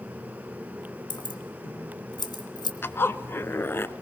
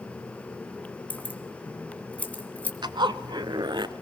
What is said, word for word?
(no speech)